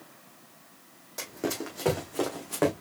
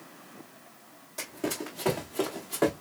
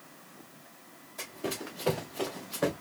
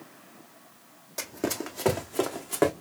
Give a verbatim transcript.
(no speech)